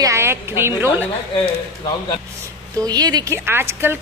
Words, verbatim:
आया है cream roll. तो ये देखिए आजकल